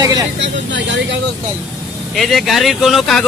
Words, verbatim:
এই যে গাড়ির কোনো কাগজ